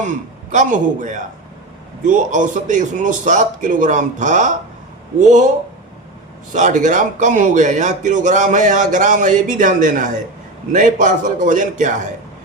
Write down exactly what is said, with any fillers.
कम हो गया। जो औसत एक दशमलव सात किलोग्राम था वो साठ ग्राम कम हो गया। यहाँ किलोग्राम है, यहाँ ग्राम है, ये भी ध्यान देना है। नए पार्सल का वजन क्या है?